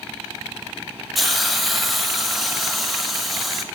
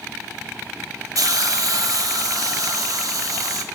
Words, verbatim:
(no speech)